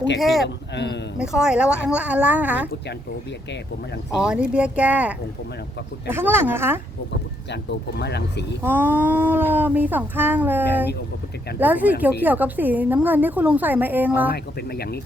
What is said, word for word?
กรุงเทพไม่ค่อยแล้วว่าอันอันล่างคะพุทธจารย์โตเบี้ยแก้พรหมรังสีอ๋อนี่เบี้ยแก้องค์พรหมรังพระพุทธข้างหลังอะคะองค์พระพุทธจารย์โตพรหมรังสีอ๋อมีสองข้างเลยแล้วสีเขียวๆกับสีน้ำเงินนี่คุณลุงใส่มาเองเหรอไม่ก็เป็นมาอย่างนี้